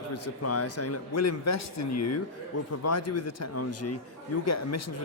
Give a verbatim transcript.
with suppliers saying, look, we'll invest in you, we'll provide you with the technology, you'll get emissions